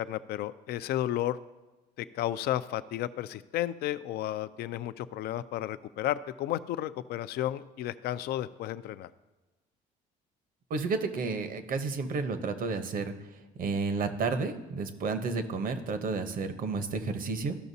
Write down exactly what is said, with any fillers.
pero ¿ese dolor te causa fatiga persistente o ah, tienes muchos problemas para recuperarte? ¿Cómo es tu recuperación y descanso después de entrenar? Pues fíjate que casi siempre lo trato de hacer en la tarde, después antes de comer, trato de hacer como este ejercicio.